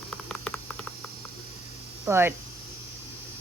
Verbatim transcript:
But